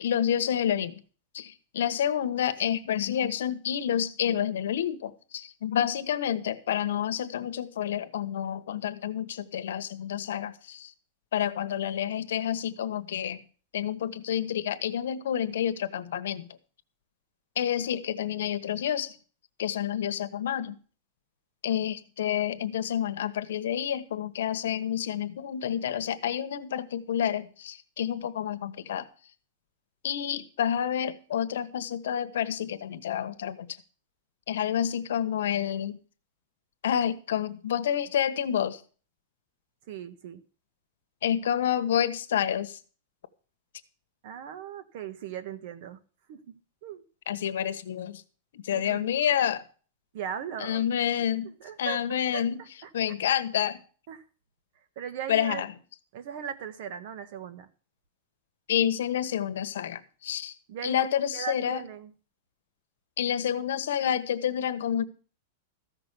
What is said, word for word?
Los dioses del Olimpo. La segunda es Percy Jackson y los héroes del Olimpo. Básicamente, para no hacerte mucho spoiler o no contarte mucho de la segunda saga, para cuando la leas estés así como que tenga un poquito de intriga, ellos descubren que hay otro campamento. Es decir, que también hay otros dioses, que son los dioses romanos. Este, entonces, bueno, a partir de ahí es como que hacen misiones juntos y tal. O sea, hay una en particular que es un poco más complicada. Y vas a ver otra faceta de Percy que también te va a gustar mucho. Es algo así como el... Ay, como... ¿Vos te viste de Teen Wolf? Sí, sí. Es como Boyd Styles. Ah, ok, sí, ya te entiendo. Así parecidos. Yo, Dios mío. Diablo. Amén, amén. Me encanta. Pero ya, Pero, ya ajá. Esa es en la tercera, ¿no? En la segunda. Esa es en la segunda saga. Ya la tercera, en la segunda saga ya tendrán como